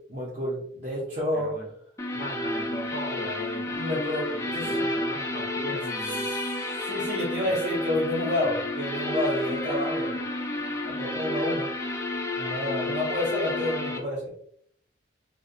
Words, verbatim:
Muy cool. De hecho, bueno. me pro- sí, sí, yo te iba a decir que hoy no he jugado, que hoy no he jugado y he trabajado. Tampoco uno a uno. Una, una puede ser antes de dormir, ¿te parece?